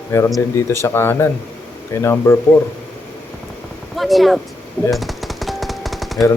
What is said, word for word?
Meron din dito sa kanan. Kay number four. Watch out! Ayan.